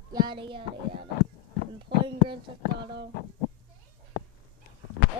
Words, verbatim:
Yada, yada, yada. I'm playing Grand Theft Auto.